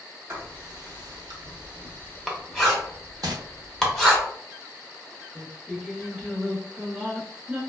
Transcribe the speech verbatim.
It's beginning to look a lot like